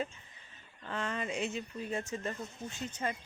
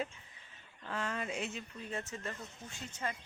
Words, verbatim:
আর এই যে পুঁই গাছের দেখো কুশি ছাড়